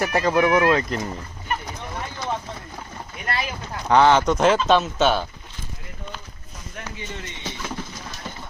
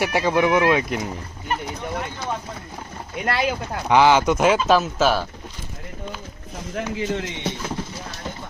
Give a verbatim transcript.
त्या बरोबर ओळखीन मी. हा तो थंयच थांबता. अरे तो समजान गेलो रे.